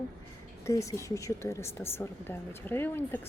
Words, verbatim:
тисяча чотириста сорок дев'ять гривень. Так